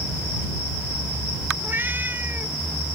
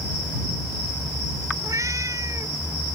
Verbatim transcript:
(no speech)